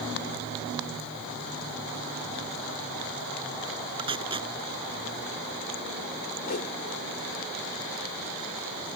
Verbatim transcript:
(no speech)